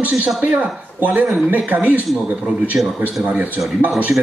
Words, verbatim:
Non si sapeva qual era il meccanismo che produceva queste variazioni, ma lo si vedeva